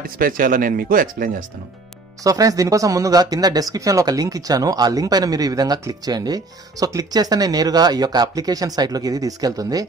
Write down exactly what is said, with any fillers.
Participate చేయాలో నేను మీకు ఎక్స్ప్లెయిన్ చేస్తాను. సో ఫ్రెండ్స్, దీనికోసం ముందుగా కింద డిస్క్రిప్షన్ లో ఒక లింక్ ఇచ్చాను. ఆ లింక్ పైన మీరు ఈ విధంగా క్లిక్ చేయండి. సో క్లిక్ చేస్తే నేను నేరుగా ఈ యొక్క అప్లికేషన్ సైట్ లోకి ఇది తీసుకెళ్తుంది.